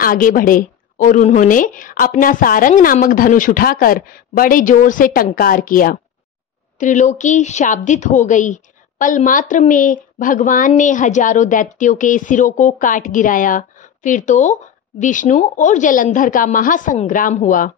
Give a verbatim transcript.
आगे बढ़े और उन्होंने अपना सारंग नामक धनुष उठाकर बड़े जोर से टंकार किया। त्रिलोकी शाब्दित हो गई। पल मात्र में भगवान ने हजारों दैत्यों के सिरों को काट गिराया। फिर तो विष्णु और जलंधर का महासंग्राम हुआ।